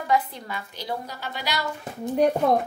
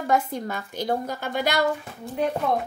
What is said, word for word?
ba si Mac? Ilongga ka ba daw? Hindi po.